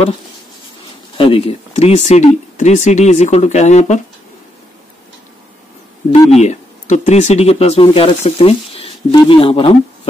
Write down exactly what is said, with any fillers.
पर है, देखिए three C D, three C D is equal to क्या है यहाँ पर डीबी है, तो थ्री सी डी के प्लस में हम क्या रख सकते हैं, डीबी यहाँ पर हम